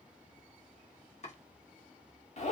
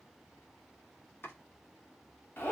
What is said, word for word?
(no speech)